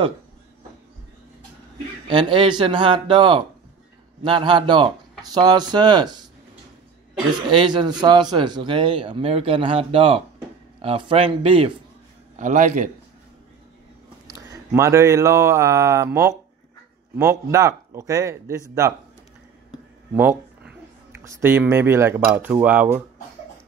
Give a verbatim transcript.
An Asian hot dog. Not hot dog. Sausage. This Asian sausage, okay? American hot dog. Uh, Frank beef. I like it. Mother-in-law uh, mock, mock duck, okay? This duck. Mock. Steam maybe like about two hours.